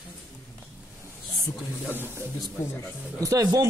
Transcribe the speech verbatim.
Сука, я беспомощный. Уставь бомбу.